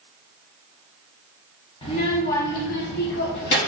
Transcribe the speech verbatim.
No one can speak up.